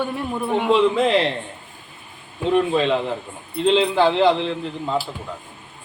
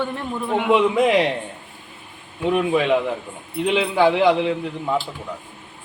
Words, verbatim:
ஒன்பதுமே முருகன் கோயிலாக தான் இருக்கணும். இதுலேருந்து அது அதுலேருந்து இது மாற்றக்கூடாது.